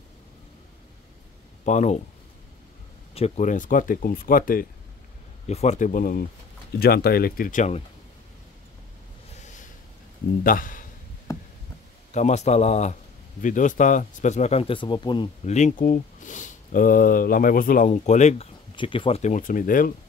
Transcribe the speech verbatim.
panou. Ce curent scoate, cum scoate. E foarte bun în geanta electricianului. Da. Cam asta la video ăsta. Sper să mi-aduc aminte să vă pun link-ul. L-am mai văzut la un coleg, ce că e foarte mulțumit de el.